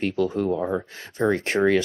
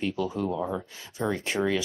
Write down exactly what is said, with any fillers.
people who are very curious